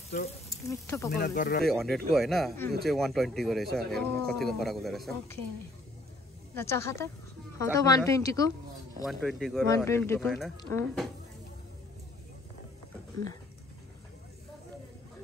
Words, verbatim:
मिठो पकाउनु मिहिनेत गरेर हन्ड्रेड को हैन यो चाहिँ one twenty को रहेछ हेर्नु कतिको फरक हुँदै रहेछ ओके ल चखा त हौ त one twenty को one twenty को one twenty को हैन